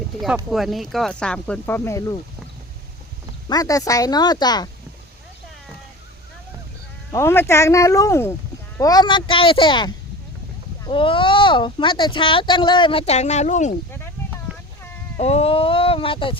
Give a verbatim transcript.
ครอบครัวนี้ก็สามคนพ่อแม่ลูกมาแต่ใส่เนาะจ้ะโอ้มาจากนาลุงโอ้มาไกลแท้โอ้มาแต่เช้าจังเลยมาจากนาลุงจะได้ไม่ร้อนค่ะโอ้มาแต่